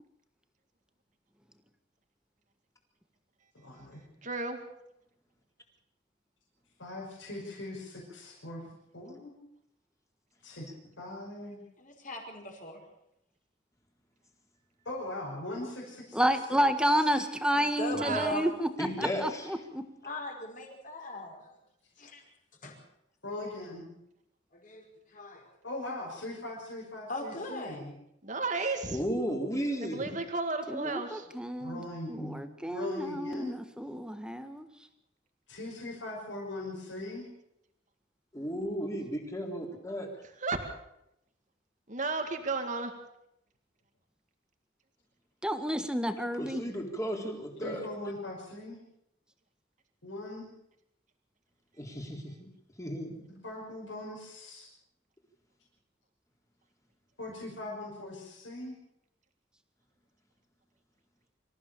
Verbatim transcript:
Drew. Five two two six four four. Take five. And it's happened before. Oh wow, one six six. Like like Anna's trying to do. He does. Ah, you made that. Roll again. I gave it to Kai. Oh wow, three five three five. Oh good. Nice. Ooh wee. I believe they call it a full house. Rolling. Working on a full house. Two three five four one three. Ooh wee, be careful with that. No, keep going, Anna. Don't listen to Herbie. Proceed with caution with that. Four one five three. One. Sparkle bonus. Four two five one four three.